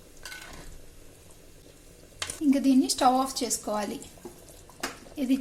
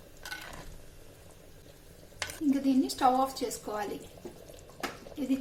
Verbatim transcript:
ఇంకా దీన్ని stove off చేసుకోవాలి. ఇది